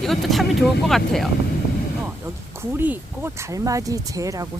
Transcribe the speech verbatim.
이것도 타면 좋을 것 같아요. 어, 여기 굴이 있고 달맞이 제라고